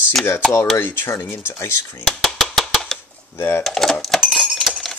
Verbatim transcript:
See, that's already turning into ice cream. That uh,